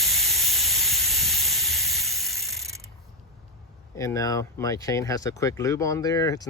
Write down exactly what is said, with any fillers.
And now my chain has a quick lube on there. It's